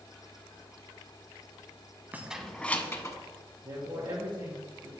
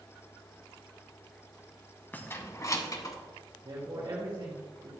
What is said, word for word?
Therefore, everything